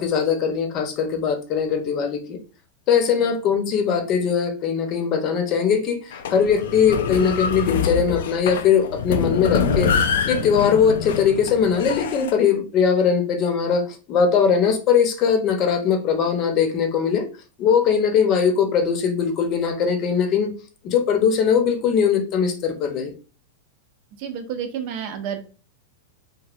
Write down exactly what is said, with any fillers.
ज़्यादा कर रही हैं, ख़ास करके बात करें अगर दिवाली की। तो ऐसे में आप कौन-सी बातें जो है कहीं न कहीं बताना चाहेंगे कि हर व्यक्ति कहीं न कहीं अपनी दिनचर्या में अपनाए या फिर अपने मन में रखे कि त्योहार वो अच्छे तरीके से मना ले, लेकिन परि पर्यावरण पे जो हमारा वातावरण है उस पर इसका नकारात्मक प्रभाव ना देखने को मिले। वो कहीं न कहीं वायु को प्रदूषित बिल्कुल भी ना करें, कहीं न कहीं जो प्रदूषण है वो बिल्कुल न्यूनतम स्तर पर रहे। जी, बिल्कुल देखिए मैं अगर